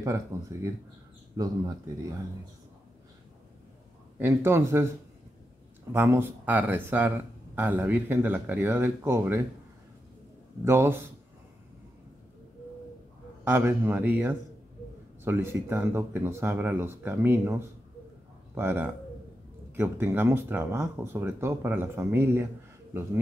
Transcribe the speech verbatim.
para conseguir los materiales. Entonces vamos a rezar a la Virgen de la Caridad del Cobre dos Aves Marías, solicitando que nos abra los caminos para que obtengamos trabajo, sobre todo para la familia, los niños.